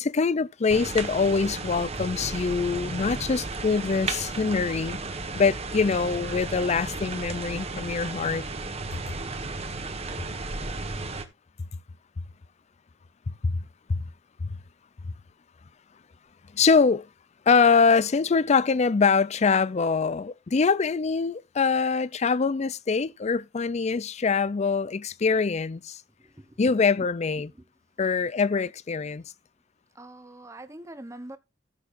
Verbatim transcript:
It's a kind of place that always welcomes you, not just with the scenery, but you know, with a lasting memory from your heart. So, uh, since we're talking about travel, do you have any uh, travel mistake or funniest travel experience you've ever made or ever experienced? Oh, I think I remember.